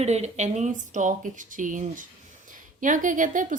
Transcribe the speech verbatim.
did any stock exchange. यहाँ क्या कहता है